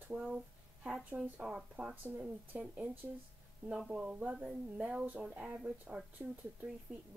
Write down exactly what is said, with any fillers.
twelve. Hatchlings are approximately ten inches. Number eleven. Males on average are two to three feet